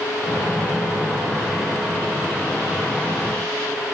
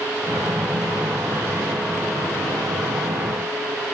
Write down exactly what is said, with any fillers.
(no speech)